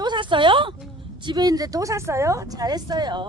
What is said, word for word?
또 샀어요? 집에 있는데 또 샀어요? 잘했어요.